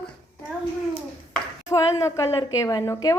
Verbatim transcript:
ફળનો colour કહેવાનો કેવો